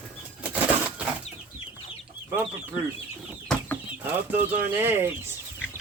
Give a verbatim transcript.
Bumper proof. I hope those aren't eggs.